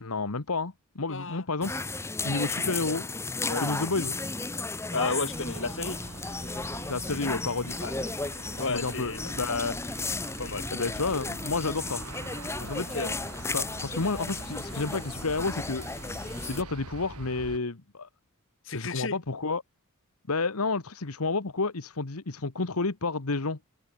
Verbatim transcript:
Non, même pas. Hein. Moi, moi, par exemple, au niveau super-héros, je connais The Boys. Ah ouais, je connais la série. La série ouais, parodie. Ouais, un peu. Bah, bah, bah, tu vois, moi j'adore ça. En fait, ça. Parce que moi, en fait, ce que j'aime pas avec les super-héros, c'est que c'est bien, t'as des pouvoirs, mais bah, je comprends pas pourquoi. Bah non, le truc c'est que je comprends pas pourquoi ils se font ils se font contrôler par des gens.